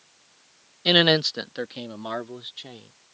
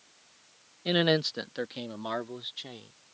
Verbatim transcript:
In an instant there came a marvelous change.